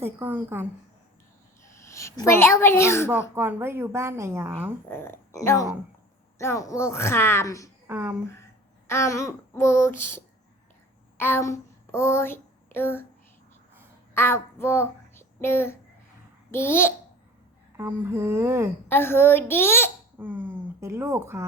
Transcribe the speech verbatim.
ใส่กล้องก่อนไปแล้วไปแล้วบอกก่อนว่าอยู่บ้านไหนหยางหนองหนองบัวขามอามอามบัวอามบัวดืออามบัวดือดีอำเภออำเภอดีอืมเป็นลูกค่ะ